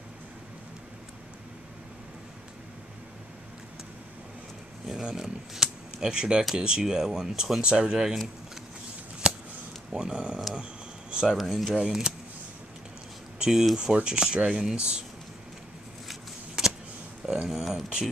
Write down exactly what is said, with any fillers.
And then um, extra deck is you have one Twin Cyber Dragon, one uh, Cyber End Dragon, two Fortress Dragons, and uh, two